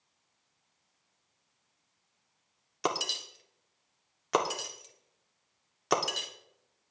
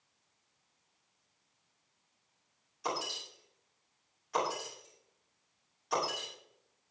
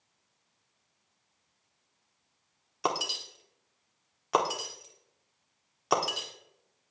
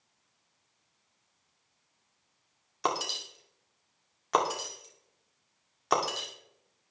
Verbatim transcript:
(no speech)